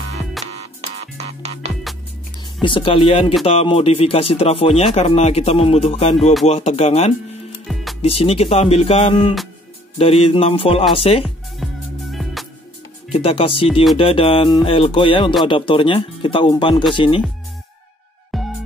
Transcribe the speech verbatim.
Ini sekalian kita modifikasi trafonya karena kita membutuhkan dua buah tegangan. Di sini kita ambilkan dari enam volt A C. Kita kasih dioda dan elko ya untuk adaptornya. Kita umpan ke sini.